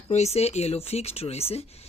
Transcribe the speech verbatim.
রয়েছে, yellow fixed রয়েছে।